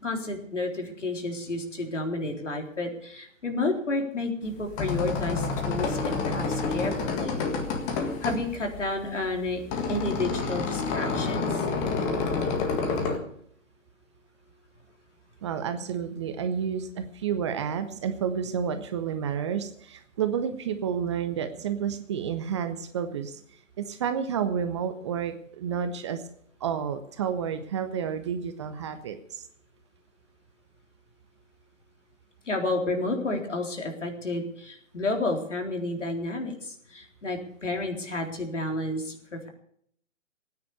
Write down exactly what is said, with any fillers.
Constant notifications used to dominate life, but remote work made people prioritize tools and tasks carefully. Have you cut down on uh, any digital distractions? Well, absolutely. I use a fewer apps and focus on what truly matters. Globally, people learn that simplicity enhances focus. It's funny how remote work nudges us all toward healthier digital habits. Yeah, well, remote work also affected global family dynamics. Like parents had to balance prof-